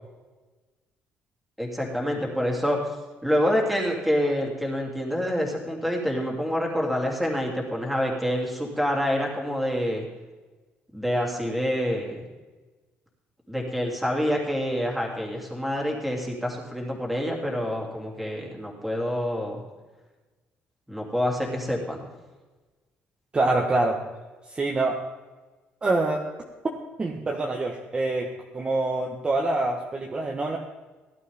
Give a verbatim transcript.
Exactamente, por eso, luego de que, el- que, que lo entiendes desde ese punto de vista, yo me pongo a recordar la escena y te pones a ver que él, su cara era como de, de así de, de que él sabía que, ajá, que ella es su madre y que sí está sufriendo por ella, pero como que no puedo, no puedo hacer que sepan. Claro, claro. Sí, no. Ah, perdona, George. Eh, como en todas las películas de Nolan.